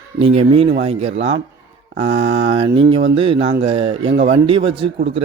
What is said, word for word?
நீங்கள் மீன் வாங்கிக்கிறலாம். நீங்கள் வந்து நாங்கள் எங்கள் வண்டி வச்சு கொடுக்குற